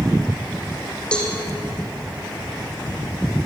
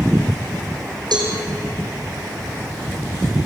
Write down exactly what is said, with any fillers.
(no speech)